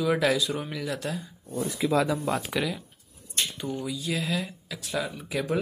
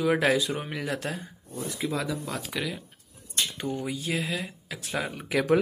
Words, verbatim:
तो ढाई सौ रुपये मिल जाता है। और इसके बाद हम बात करें तो ये है एक्स्ट्रा केबल